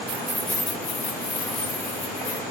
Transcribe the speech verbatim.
(no speech)